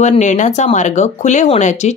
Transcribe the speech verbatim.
वर नेण्याचा मार्ग खुले होण्याची